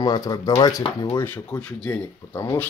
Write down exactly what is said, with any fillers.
Давайте от него еще кучу денег, потому что